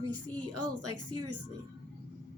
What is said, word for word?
be C E Os, like seriously.